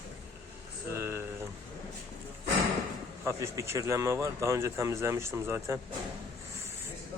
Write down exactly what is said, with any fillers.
Ee, hafif bir kirlenme var. Daha önce temizlemiştim zaten.